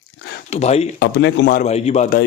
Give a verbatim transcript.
तो भाई अपने कुमार भाई की बात आई